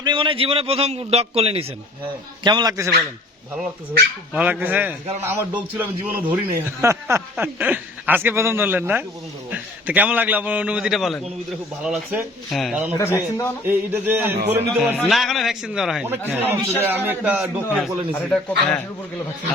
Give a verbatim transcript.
আপনি মনে হয় জীবনে প্রথম ডগ কোলে নিছেন? হ্যাঁ। কেমন লাগতেছে বলেন? ভালো লাগতেছে ভাই, খুব ভালো লাগতেছে, কারণ আমার ডগ ছিল আমি জীবনে ধরি নাই। আজকে প্রথম ধরলেন না? প্রথম ধরবো। তো কেমন লাগলো আপনার অনুভূতিটা বলেন? অনুভূতিটা খুব ভালো লাগছে, কারণ এটা ভ্যাকসিন দেওয়া না, এইটা যে কোলে নিতে পারছি না, এখনো ভ্যাকসিন দেওয়া হয়নি। আমি একটা ডগ কোলে নিছি। আর এটা কত মাসের উপর গেল ভ্যাকসিন?